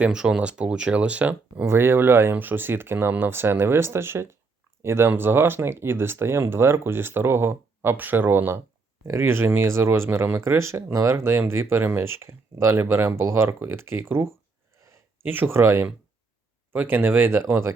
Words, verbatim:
тим, що у нас вийшло. Виявляємо, що сітки нам на все не вистачить. Йдемо в загашник і дістаємо дверку зі старого апшерона. Ріжемо її за розмірами криші, наверх даємо дві перемички. Далі беремо болгарку і такий круг і чухраємо, поки не вийде отак.